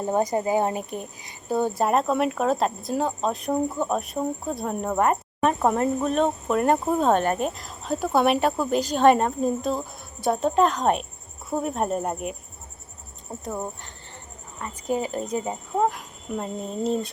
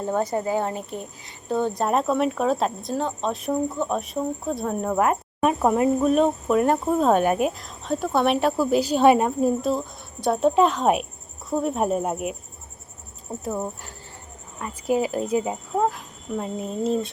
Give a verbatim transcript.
ভালোবাসা দেয় অনেকে। তো যারা কমেন্ট করো তাদের জন্য অসংখ্য অসংখ্য ধন্যবাদ। আমার কমেন্টগুলো পড়ে না খুবই ভালো লাগে। হয়তো কমেন্টটা খুব বেশি হয় না, কিন্তু যতটা হয় খুবই ভালো লাগে। তো আজকে ওই যে দেখো মানে নীল